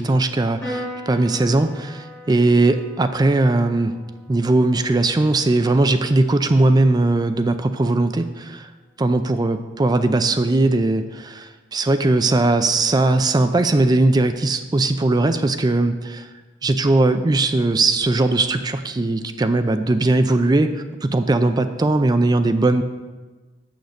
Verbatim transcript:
ans jusqu'à, je sais pas, mes seize ans et après, hem, niveau musculation, c'est vraiment j'ai pris des coachs moi-même, heu, de ma propre volonté. Vraiment pour, heu, pour avoir des bases solides et puis c'est vrai que ça ça ça impacte, ça met des lignes directrices aussi pour le reste parce que j'ai toujours, heu, eu ce ce genre de structure qui qui permet, bah, de bien évoluer tout en perdant pas de temps, mais en ayant des bonnes